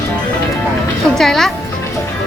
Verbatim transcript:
ถูกใจละ